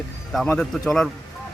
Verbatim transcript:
তা আমাদের তো চলার